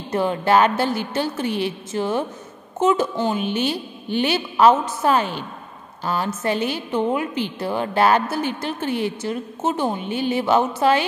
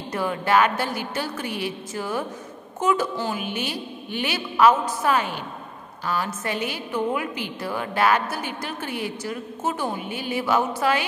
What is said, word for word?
that the little creature could only live outside. Aunt Sally told Peter that the little creature could only live outside.